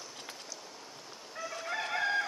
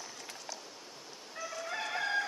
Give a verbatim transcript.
(no speech)